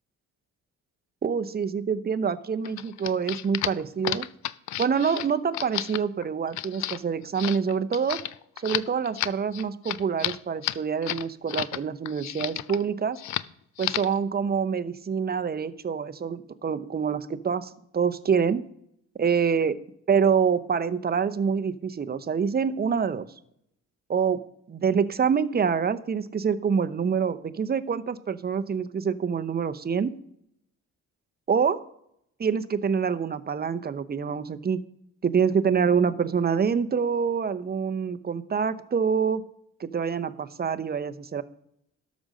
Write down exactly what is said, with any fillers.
Uh, sí, sí te entiendo. Aquí en México es muy parecido. Bueno, no, no tan parecido, pero igual tienes que hacer exámenes, sobre todo, sobre todo las carreras más populares para estudiar en una escuela, en las universidades públicas, pues son como medicina, derecho, son co- como las que todas, todos quieren, eh, pero para entrar es muy difícil. O sea, dicen una de dos. O del examen que hagas tienes que ser como el número, de quién sabe cuántas personas tienes que ser como el número cien o tienes que tener alguna palanca, lo que llamamos aquí, que tienes que tener alguna persona adentro, algún contacto, que te vayan a pasar y vayas a hacer.